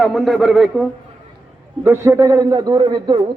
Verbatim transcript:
ಮುಂದೆ ಬರಬೇಕು, ದುಶ್ಚಟಗಳಿಂದ ದೂರವಿದ್ದು